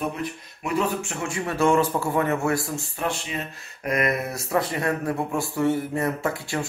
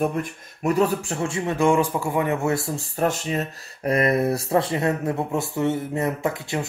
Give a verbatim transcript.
zdobyć. Moi drodzy, przechodzimy do rozpakowania, bo jestem strasznie, e, strasznie chętny, po prostu miałem taki ciężki